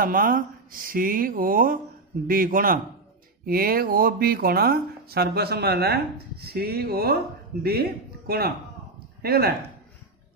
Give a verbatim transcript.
सी O D कोण ए O B कोण सर्वसम सी O D कोण हो गला।